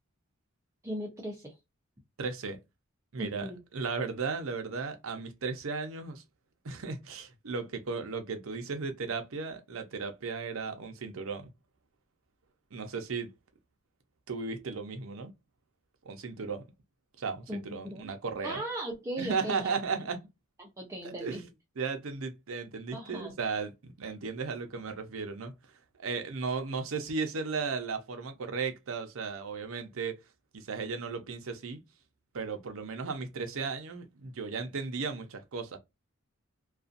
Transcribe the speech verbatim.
Tiene trece. Trece. Mira, Ujú. la verdad, la verdad, a mis trece años, lo que, co- lo que tú dices de terapia, la terapia era un cinturón. No sé si tú viviste lo mismo, ¿no? Un cinturón. O sea, un ¿Un cinturón, cinturón? una correa. Ah, ok, ok, ya. Ah, ok, entendí. ¿Ya entendi- entendiste? O Ajá. sea, entiendes a lo que me refiero, ¿no? Eh, no, no sé si esa es la, la forma correcta, o sea, obviamente quizás ella no lo piense así, pero por lo menos a mis trece años yo ya entendía muchas cosas.